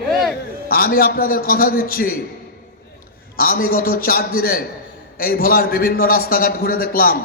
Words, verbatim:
আমি আপনাদের কথা দিচ্ছি, আমি গত চার দিনে এই ভোলার বিভিন্ন রাস্তাঘাট ঘুরে দেখলাম।